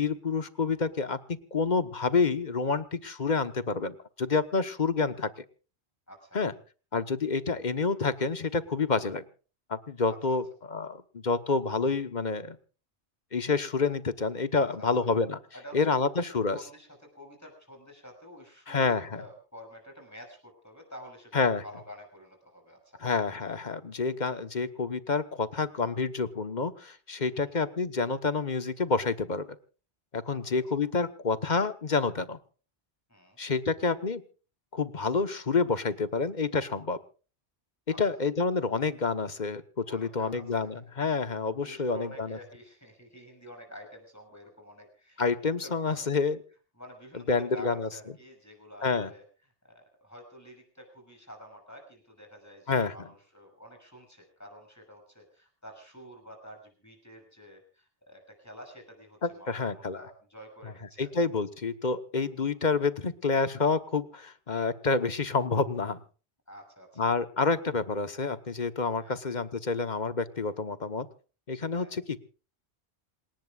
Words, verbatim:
বীরপুরুষ কবিতাকে আপনি কোনোভাবেই রোমান্টিক সুরে আনতে পারবেন না। যদি আপনার সুর জ্ঞান থাকে। আচ্ছা। হ্যাঁ? আর যদি এইটা এনেও থাকেন সেটা খুবই বাজে লাগে। আপনি যত আচ্ছা, আচ্ছা। আ যত ভালোই মানে ইসের সুরে নিতে চান, এইটা আচ্ছা, ভালো আচ্ছা। হবে না। এটা এর হচ্ছে আলাদা গীতির সুর আছে। ছন্দের সাথে কবিতার ছন্দের সাথে ওই সুরের হ্যাঁ, একটা হ্যাঁ। ফরমেট এটা ম্যাচ করতে হবে। তাহলে সেটা একটা হ্যাঁ, ভালো হ্যাঁ। গানে পরিণত হবে। আচ্ছা। হ্যাঁ, হ্যাঁ, হ্যাঁ। যে গা যে কবিতার কথা গাম্ভীর্যপূর্ণ সেইটাকে আপনি যেন তেন মিউজিকে বসাইতে পারবেন। এখন আচ্ছা, যে আচ্ছা। কবিতার কথা যেন তেন, হুম। সেইটাকে আপনি খুব ভালো সুরে বসাইতে পারেন, এইটা সম্ভব। এটা আচ্ছা, এই আচ্ছা। ধরনের অনেক গান আছে, অনেক প্রচলিত গান অনেক আছে। গান হ্যাঁ, হ্যাঁ, বিশেষ অবশ্যই করে অনেক অনেক গান আছে। হি হিন্দি অনেক আইটেম সং বা এরকম অনেক আইটেম টুকটাক সং মানে, আছে, মানে বিভিন্ন ধরনের ব্যান্ডের গান গান আছে আছে। আরকি যেগুলো হ্যাঁ, আসলে অ্যা হয়তো লিরিকটা খুবই সাদামাটা কিন্তু দেখা যায় যে হ্যাঁ, হ্যাঁ। মানুষ অ অনেক শুনছে। কারণ সেটা হচ্ছে তার সুর বা তার যে বিটের যে অ্যা একটা খেলা সেটা দিয়ে হচ্ছে আচ্ছা মানুষের হ্যাঁ, খেলা। মনটা জয় করে হ্যাঁ, হ্যাঁ, নিচ্ছে এইটাই আরকি। বলছি। তো এই দুই টার ভেতরে ক্ল্যাশ হওয়া খুব আ একটা বেশি সম্ভব না। আচ্ছা, আচ্ছা। আর আরো একটা ব্যাপার আছে। আপনি যেহেতু আমার হ্যাঁ, কাছে জানতে চাইলেন আমার ব্যক্তিগত মতামত। এখানে হ্যাঁ। হচ্ছে কি